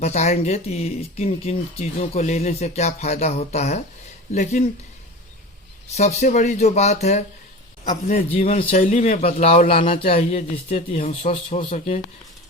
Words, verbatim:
बताएंगे कि किन किन चीज़ों को लेने से क्या फ़ायदा होता है। लेकिन सबसे बड़ी जो बात है, अपने जीवन शैली में बदलाव लाना चाहिए जिससे कि हम स्वस्थ हो सकें